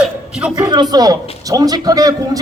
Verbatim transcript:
기독교인으로서 정직하게 공직